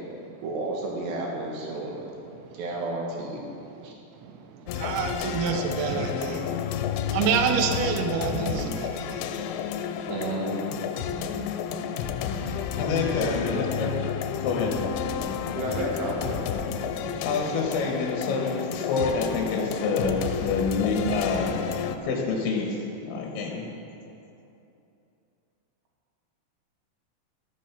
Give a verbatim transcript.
will also be happening soon. Guaranteed. I think that's a bad idea. I mean, I understand it, but I think it's a bad idea. I think that, go ahead. I was just saying in the Southern Florida, I think it's the, the uh, Christmas Eve uh, game.